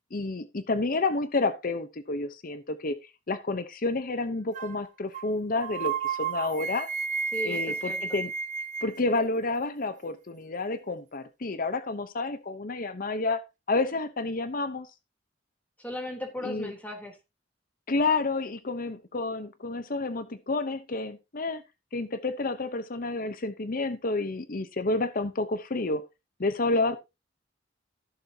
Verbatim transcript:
Y, y también era muy terapéutico, yo siento que las conexiones eran un poco más profundas de lo que son ahora, Sí, eso eh, es porque, cierto. te- porque valorabas la oportunidad de compartir. Ahora, como sabes, con una llamada ya, a veces hasta ni llamamos. Solamente puros Y mensajes. claro, y con, em- con, con esos emoticones que, eh, que interprete la otra persona el sentimiento y, y se vuelve hasta un poco frío. De eso hablaba